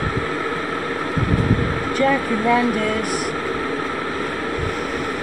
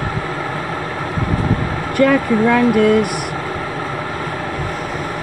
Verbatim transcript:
Jack and Randers.